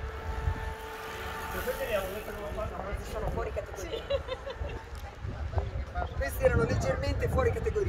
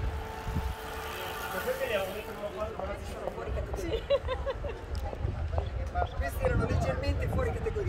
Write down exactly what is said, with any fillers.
Poi che le ho detto che non fanno, sono fuori categoria. Sì. Questi erano leggermente fuori categoria.